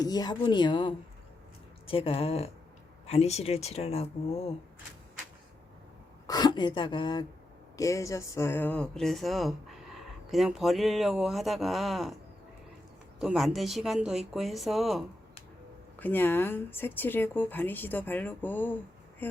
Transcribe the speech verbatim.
이 화분이요, 제가 바니쉬를 칠하려고 건에다가 깨졌어요. 그래서 그냥 버리려고 하다가 또 만든 시간도 있고 해서 그냥 색칠하고 바니쉬도 바르고